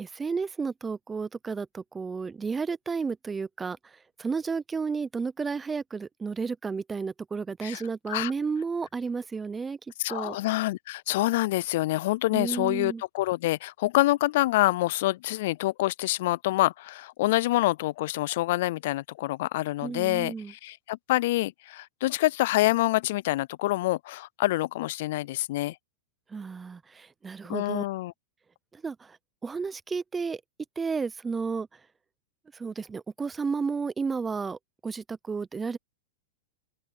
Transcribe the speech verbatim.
エスエヌエス の投稿とかだとこうリアルタイムというか、その状況にどのくらい早くる乗れるかみたいなところが大事な場あ。面もありますよね、きっそと。うなんそうなんですよね。ほんとうね、そういうーん。ところで、他の方がもうそすでに投稿してしまうと、ま、同じものを投稿してもしょうがないみたいなところがあるうんので、うん。やっぱりどっちかっていうと早い者勝ちみたいなところもあるのかもしれないですね。ああ、なるうほど。ーん。ただ、お話聞いていて、その、そうですね、お子様も今はご自宅を出られ